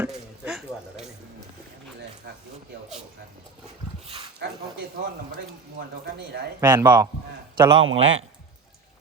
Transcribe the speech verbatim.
จวดอะไรนี่นี่แหละขักยุ่งเกี่ยวโตกันกันเขาเจ็ดท่อนเราไม่ได้มวนเท่ากันนี่ได้แม่นบอกจะลองมึงแล้ว